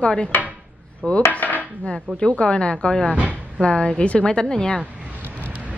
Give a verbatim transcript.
Coi đi. Oops. Nè cô chú coi nè, coi là là kỹ sư máy tính này nha.